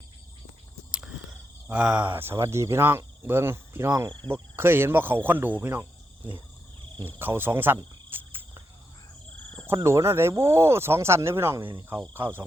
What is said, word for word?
อ่าสวัสดีพี่น้องเบิ้งพี่น้องบ่เคยเห็นบ่เขาคอนโดพี่น้องนี่เขาสองสั้นคอนโดนั่นไหนบู๊สองสั้นเนี่ยพี่น้องนี่เขาเข้าสอง